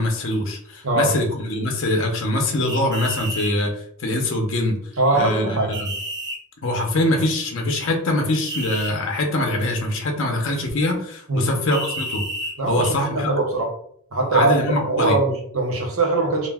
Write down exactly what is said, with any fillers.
مثلوش. اه مثل الكوميدي ومثل الاكشن ومثل الرعب مثلا في في الانس والجن. اه عمل كل حاجه. آه، هو حرفيا ما فيش ما فيش حته ما فيش حته ما لعبهاش، ما فيش حته ما دخلش فيها وساب مم. فيها بصمته. لا هو هو شخصيته صاحب. حلوه بصراحه، حتى عادل امام لو عبقري. لو مش لو مش شخصيه حلوه ما كانش